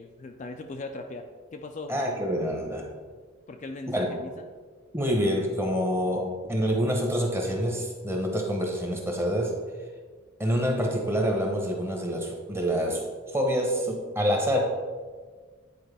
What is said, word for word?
también se pusiera a trapear. ¿Qué pasó? Ah, qué buena onda. ¿Por qué el mensaje, Vale, Misa? muy bien. Como en algunas otras ocasiones, en otras conversaciones pasadas, en una en particular hablamos de algunas de las, de las fobias al azar.